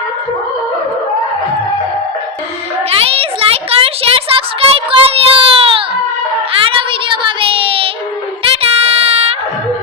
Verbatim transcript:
Guys like comment share subscribe করে দিও, আরো ভিডিও পাবে।